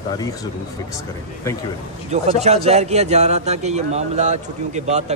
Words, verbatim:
तारीख ज़रूर फिक्स करेंगे। Thank you very much. जो खदशा ज़ाहिर किया जा रहा था कि ये मामला छुट्टियों के बाद तक